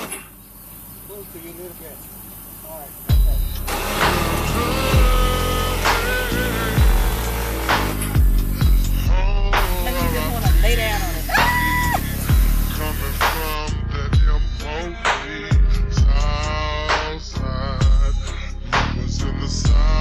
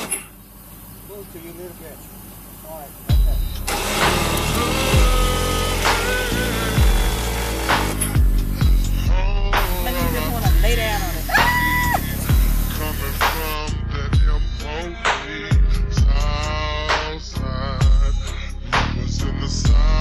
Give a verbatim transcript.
Move to you a little bit. All right, okay. Maybe you just want to lay down on it. Coming from that M O P.